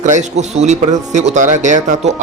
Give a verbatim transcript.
Christ को सूली पर से उतारा गया था तो